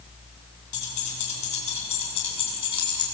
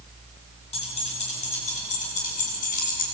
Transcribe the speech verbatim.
(no speech)